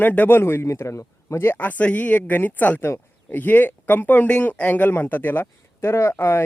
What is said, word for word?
Double होईल मित्रांनो. म्हणजे असंही एक गणित चालतं. हे कंपाऊंडिंग अँगल म्हणतात याला. तर